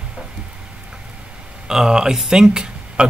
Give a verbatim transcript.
Uh, I think a